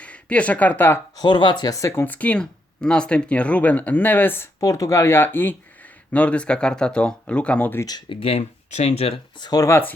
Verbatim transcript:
Pierwsza karta Chorwacja, second skin. Następnie Ruben Neves, Portugalia i nordycka karta to Luka Modric, Game Changer z Chorwacji.